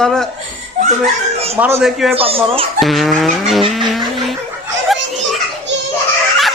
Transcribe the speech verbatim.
তাহলে তুমি মারো দেখি, কিভাবে পাত মারো।